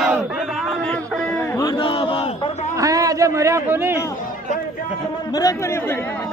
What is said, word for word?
मर्या कोणी मर्या कोणी